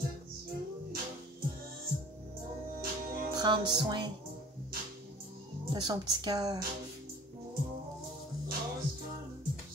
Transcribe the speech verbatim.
Prendre soin de son petit cœur.